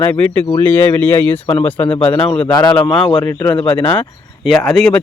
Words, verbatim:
ஆனால் வீட்டுக்கு உள்ளேயே வெளியே யூஸ் பண்ண பஸ் வந்து பார்த்தீங்கன்னா உங்களுக்கு தாராளமாக ஒரு லிட்டர் வந்து பார்த்தீங்கன்னா அதிகபட்ச